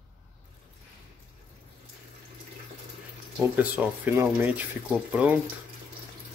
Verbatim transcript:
Bom pessoal, finalmente ficou pronto.